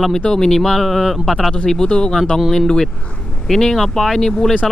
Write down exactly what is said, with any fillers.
Malam itu minimal empat ratus ribu tuh ngantongin duit. Ini ngapain nih bule salah